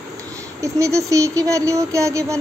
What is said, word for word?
इसमें जो सी की वैल्यू हो क्या गिवन